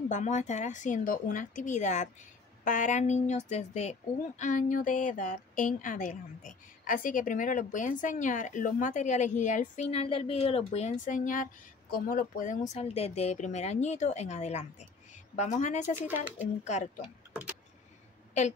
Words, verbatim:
Vamos a estar haciendo una actividad para niños desde un año de edad en adelante. Así que primero les voy a enseñar los materiales y al final del video les voy a enseñar cómo lo pueden usar desde primer añito en adelante. Vamos a necesitar un cartón. El